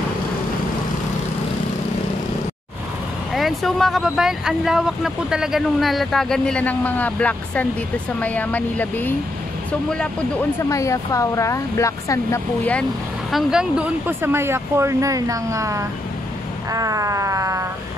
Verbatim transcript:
Ayan, so mga kababayan, ang lawak na po talaga nung nalatagan nila ng mga black sand dito sa Maya Manila Bay. So mula po doon sa Maya Faura, black sand na po yan. Hanggang doon po sa Maya corner ng uh, uh,